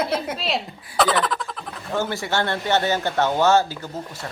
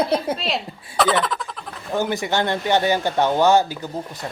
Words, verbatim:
Impin. Yeah. Oh, may sakanan ti ada yang katawa, digabong ko sa